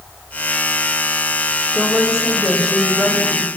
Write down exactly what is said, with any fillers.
Don't let us think that it's really right.